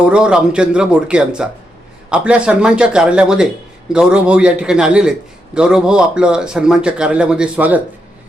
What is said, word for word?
गौरव रामचंद्र बोडके यांचा. आपल्या सन्मानच्या कार्यालयामध्ये गौरव भाऊ या ठिकाणी आलेले आहेत. गौरव भाऊ, आपलं सन्मानच्या कार्यालयामध्ये स्वागत.